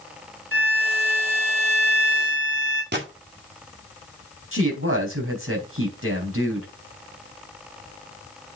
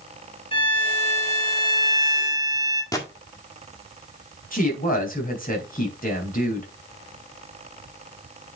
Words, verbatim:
She it was who had said, "Heap damn dude."